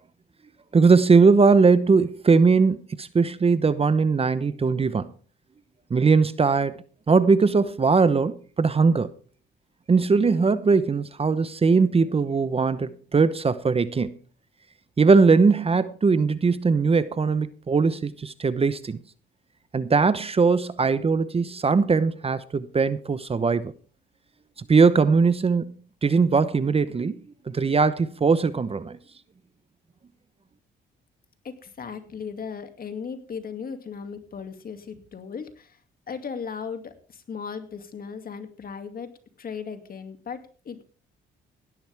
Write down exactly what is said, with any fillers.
Because the civil war led to famine, especially the one in nineteen twenty-one. Millions died, not because of war alone, but hunger. And it's really heartbreaking how the same people who wanted bread suffered again. Even Lenin had to introduce the new economic policies to stabilize things. And that shows ideology sometimes has to bend for survival. So pure communism didn't work immediately, but the reality forced a compromise. Exactly, the N E P, the new economic policy, as you told, it allowed small business and private trade again, but it